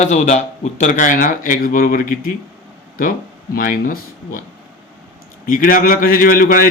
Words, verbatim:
चौदा उत्तर काय येणार एक्स बरोबर किती तर मायनस वन. इकडे आपल्याला कशाची व्हॅल्यू काढायची